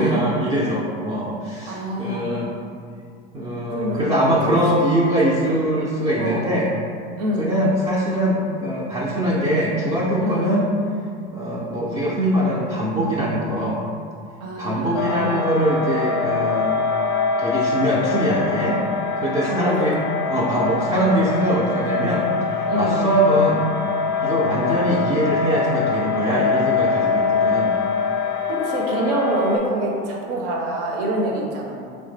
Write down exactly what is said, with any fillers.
이래서 어. 그, 어, 그래서 아마 그런 이유가 있을 수가 있는데 그냥 사실은 어, 단순하게 중학교 거는 어, 뭐 우리가 흔히 말하는 반복이라는 거 반복이라는 거를 이제 어, 되게 중요한 툴이야 이게. 그런데 사람들이 어, 반복 사람들이 생각을 어떻게 하냐면 아 수학은 이걸 완전히 이해를 해야지만 되는 거야 이런 생각을 가지고 있거든. 그치 개념을 완벽하게 잡고 가라 이런 얘기 있잖아.